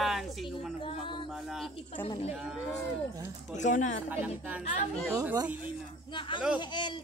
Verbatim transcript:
Sino man ang gumagambala? Tama na. Ikaw na. Hello ba?